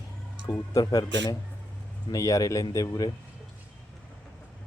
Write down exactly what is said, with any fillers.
ਕਬੂਤਰ ਫਿਰਦੇ ਨੇ, ਨਜ਼ਾਰੇ ਲੈਂਦੇ ਪੂਰੇ।